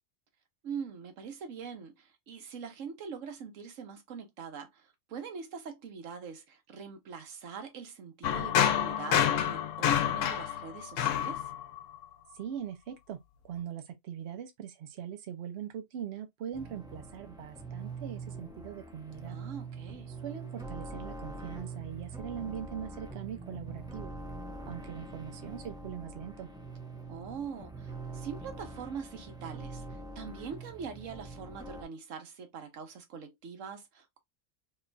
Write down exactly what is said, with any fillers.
Mm, me parece bien. Y si la gente logra sentirse más conectada, ¿pueden estas actividades reemplazar el sentido de comunidad que obtienen de las redes sociales? Sí, en efecto, cuando las actividades presenciales se vuelven rutina, pueden reemplazar bastante ese sentido de comunidad. Ah, ok. Suelen fortalecer la confianza y hacer el ambiente más cercano y colaborativo, aunque la información circule más lento. Oh, sin plataformas digitales, ¿también cambiaría la forma de organizarse para causas colectivas?